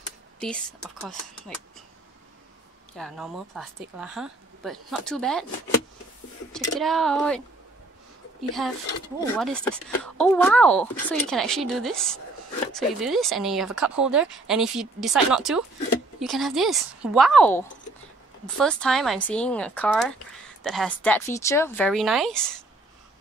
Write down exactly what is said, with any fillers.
This, of course, like, yeah, normal plastic lah, huh? But not too bad. Check it out. You have, oh, what is this? Oh wow! So you can actually do this. So you do this, and then you have a cup holder. And if you decide not to, you can have this. Wow! First time I'm seeing a car that has that feature. Very nice.